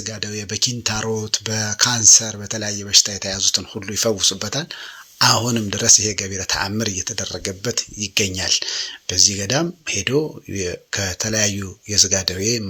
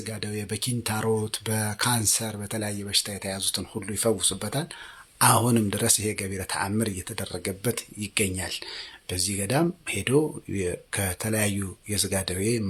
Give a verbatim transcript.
ጋደው በኪንታሮት በካንሰር በተለያየ በሽታ የተያዙትን ሁሉ ይፈውሱበታል። አሁንም ድረስ ይሄ ገቢረ ተአምር እየተደረገበት ይገኛል። በዚህ ገዳም ሄዶ ከተለያዩ የስጋ ደዌ